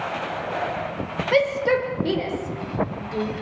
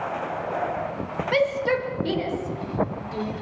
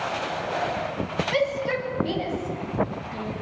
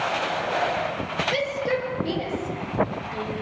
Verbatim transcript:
Mister Venus,